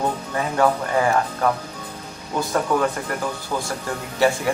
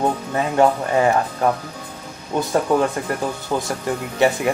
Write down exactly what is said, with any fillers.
वो महंगा है काफ़ी, उस तक को कर सकते हो तो सोच सकते हो कि कैसे क्या